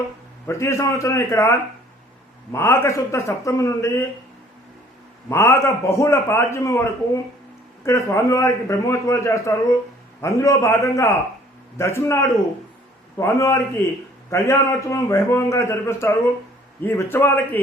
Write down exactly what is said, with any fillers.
ప్రతి సంవత్సరం ఇక్కడ మాఘ శుద్ధ సప్తమి నుండి మాఘ బహుళ పాడ్యమి వరకు ఇక్కడ స్వామివారికి బ్రహ్మోత్సవాలు చేస్తారు. అందులో భాగంగా దశమి నాడు స్వామివారికి కళ్యాణోత్సవం వైభవంగా జరిపిస్తారు. ఈ ఉత్సవాలకి